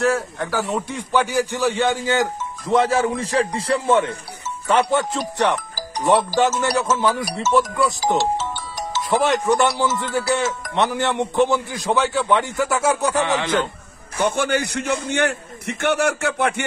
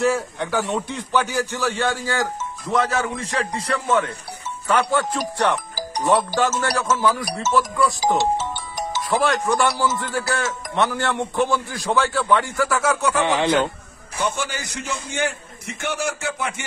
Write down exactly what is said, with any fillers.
একটা নোটিশ পাঠিয়েছিল হিয়ারিং এর দু হাজার উনিশের ডিসেম্বরে, তারপর চুপচাপ। লকডাউনে যখন মানুষ বিপদগ্রস্ত, সবাই প্রধানমন্ত্রী থেকে মাননীয় মুখ্যমন্ত্রী সবাইকে বাড়িতে থাকার কথা বলছেন, তখন এই সুযোগ নিয়ে ঠিকাদারকে পাঠিয়ে